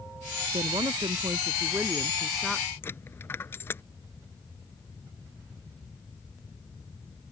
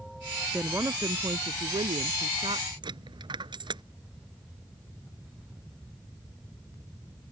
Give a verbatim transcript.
Then one of them pointed to William, who sat